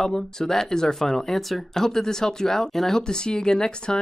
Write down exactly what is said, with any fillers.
problem. So that is our final answer. I hope that this helped you out, and I hope to see you again next time.